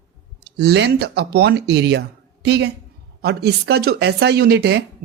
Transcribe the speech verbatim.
Length upon area, ठीक है। और इसका जो एसआई यूनिट है